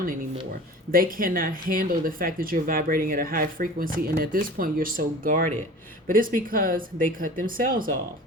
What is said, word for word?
anymore. They cannot handle the fact that you're vibrating at a high frequency, and at this point you're so guarded. But it's because they cut themselves off.